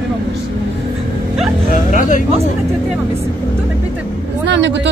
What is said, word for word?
Rado i... Ostanete od tema, mislim, to ne pitaj... Znam, nego to